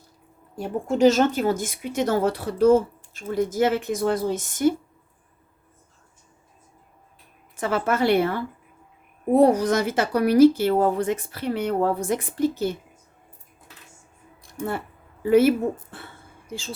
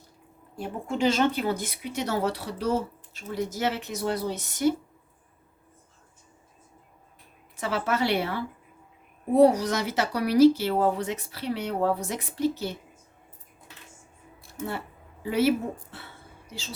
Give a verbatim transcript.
Il y a beaucoup de gens qui vont discuter dans votre dos. Je vous l'ai dit avec les oiseaux ici. Ça va parler, hein. Ou on vous invite à communiquer, ou à vous exprimer, ou à vous expliquer. On a le hibou. Des choses